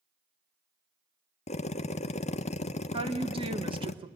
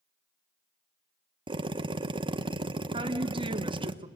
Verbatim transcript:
How do you do, Mister